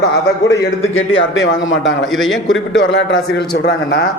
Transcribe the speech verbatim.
அதை கூட எடுத்து கேட்டு யார்ட்டையும் வாங்க மாட்டாங்களா? இதை ஏன் குறிப்பிட்டு வரலாற்று ஆசிரியர்கள் சொல்றாங்கன்னா,